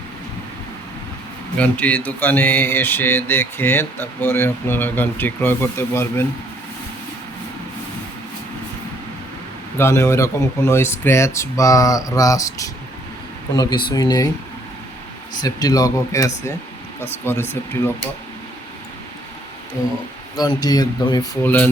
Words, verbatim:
গানটি দোকানে এসে দেখে তারপরে আপনারা গানটি ক্রয় করতে পারবেন। গানে ওই রকম কোনো স্ক্র্যাচ বা রাস্ট কোনো কিছুই নেই। সেফটি লক ওকে আছে, কাজ করে সেফটি লকও। তো গানটি একদমই ফুল অ্যান্ড